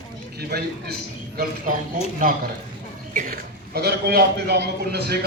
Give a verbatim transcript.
कि भाई इस गलत काम को ना करें। अगर कोई आपके गांव में कोई नशे